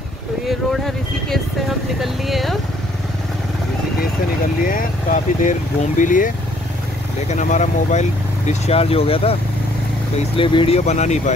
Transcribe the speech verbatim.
तो ये रोड है ऋषिकेश से हम निकल लिए अब ऋषिकेश से निकल लिए हैं। काफ़ी देर घूम भी लिए, लेकिन हमारा मोबाइल डिस्चार्ज हो गया था तो इसलिए वीडियो बना नहीं पाए।